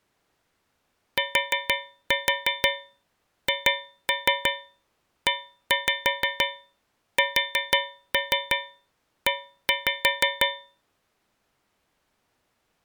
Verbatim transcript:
(no speech)